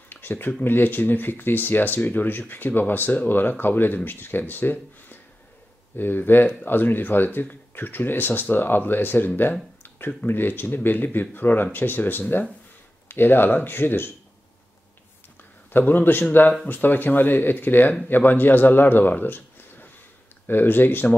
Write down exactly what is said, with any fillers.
İşte Türk milliyetçiliğinin fikri, siyasi ve ideolojik fikir babası olarak kabul edilmiştir kendisi. E, ve az önce ifade ettik, Türkçülüğün Esasları adlı eserinde Türk milliyetçiliğini belli bir program çerçevesinde ele alan kişidir. Tabi bunun dışında Mustafa Kemal'i etkileyen yabancı yazarlar da vardır. Ee, özellikle işte